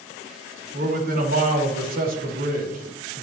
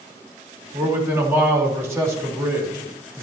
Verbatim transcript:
We're within a mile of Reseska Bridge.